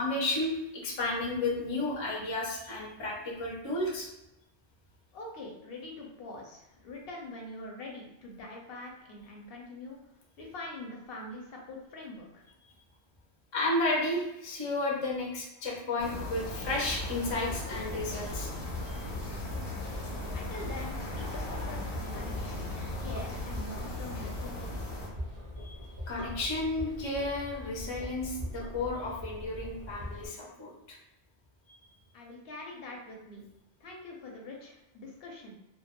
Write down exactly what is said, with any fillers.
Foundation, expanding with new ideas and practical tools. Okay, ready to pause. Return when you are ready to dive back in and continue refining the family support framework. I'm ready. See you at the next checkpoint with fresh insights and results. Until then, keep us open to connection, care, and long term resilience. Connection, care, resilience, the core of enduring family support. I will carry that with me. Thank you for the rich discussion.